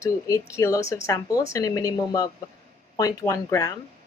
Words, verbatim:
to eight kilos of samples and a minimum of zero point one gram.